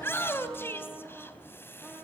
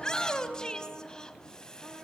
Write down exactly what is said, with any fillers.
(no speech)